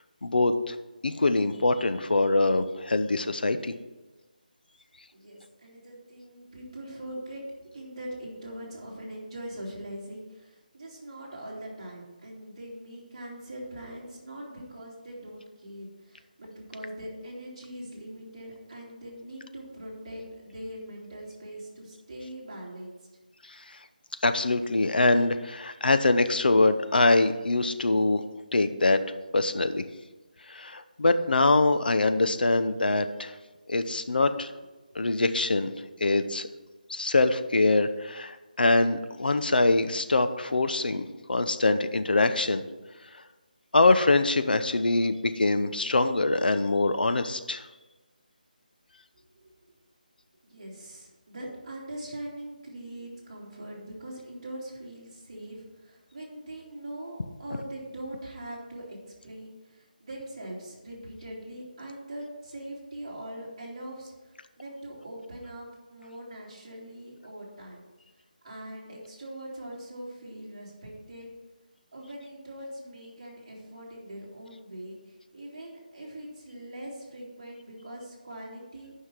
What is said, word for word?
both equally important for a healthy society. Yes, another thing people forget in that introverts often enjoy socializing, just not all the time, and they may cancel plans not because they don't care, but because their energy is limited and they need to protect their mental space to stay balanced. Absolutely. And as an extrovert, I used to take that personally. But now I understand that it's not rejection, it's self care. And once I stopped forcing constant interaction, our friendship actually became stronger and more honest. Yes, that understanding creates comfort because introverts feel safe when they know uh, they don't have to explain themselves repeatedly, and that safety all allows them to open up more naturally over time. And extroverts also feel respected uh, when introverts make an effort in their own way, even if it's less frequent because quality